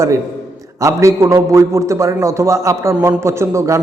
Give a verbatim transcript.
আপনি কোনো বই পড়তে পারেন অথবা আপনার মন পছন্দ গান